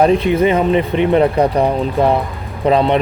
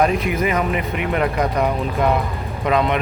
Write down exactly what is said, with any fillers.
सारी चीज़ें हमने फ्री में रखा था, उनका परामर्श